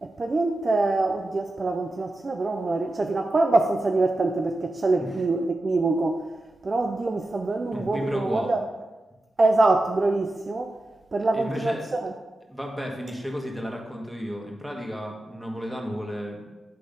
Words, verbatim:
E praticamente, oddio, aspetta, la continuazione però non me la ricordo, cioè fino a qua è abbastanza divertente perché c'è l'equivoco, però oddio mi sta venendo un po' di voglia. Esatto, bravissimo, per la continuazione. Vabbè, finisce così, te la racconto io. In pratica un napoletano vuole